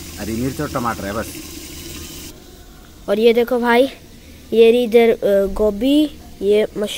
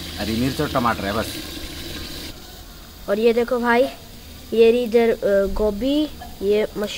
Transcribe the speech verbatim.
हरी मिर्च और टमाटर है बस। और ये देखो भाई, ये इधर गोभी, ये मश